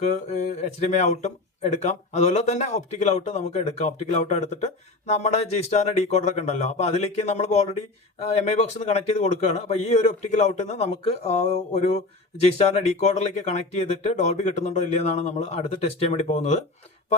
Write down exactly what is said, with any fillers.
നമുക്ക് H D M I ഔട്ടും എടുക്കാം, അതുപോലെ തന്നെ ഒപ്റ്റിക്കൽ ഔട്ട് നമുക്ക് എടുക്കാം. ഒപ്റ്റിക്കൽ ഔട്ട് എടുത്തിട്ട് നമ്മുടെ ജി സ്റ്റാറിന്റെ ഡീകോഡർ ഒക്കെ ഉണ്ടല്ലോ, അപ്പൊ അതിലേക്ക് നമ്മൾ already M I box connect ചെയ്ത് കൊടുക്കുകയാണ്. അപ്പൊ ഈ ഒരു ഒപ്റ്റിക്കൽ ഔട്ടിൽ നിന്ന് നമുക്ക് ഒരു ജി സ്റ്റാറിന്റെ ഡീകോഡറിലേക്ക് കണക്ട് ചെയ്തിട്ട് ഡോൾബി കിട്ടുന്നുണ്ടോ ഇല്ലയെന്നാണ് നമ്മൾ അടുത്ത് ടെസ്റ്റ് ചെയ്യാൻ വേണ്ടി പോകുന്നത്.